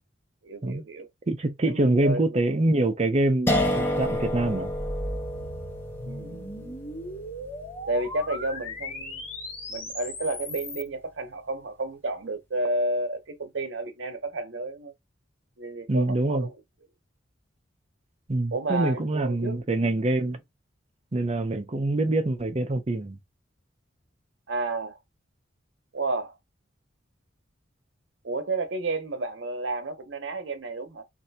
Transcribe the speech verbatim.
thị thị trường game quốc tế cũng nhiều cái game dạng Việt Nam mà. Ừ. Tại vì chắc là do mình không mình ở đây, tức là cái bên bên nhà phát hành họ không họ không chọn được uh, cái công ty nào ở Việt Nam để phát hành thôi, đúng không? Nên, nên ừ, đúng rồi. Ừ. Ủa mà mình cũng làm trước... về ngành game nên là mình cũng biết biết mấy cái thông tin này. À, wow. Ủa thế là cái game mà bạn làm nó cũng na ná cái game này đúng không?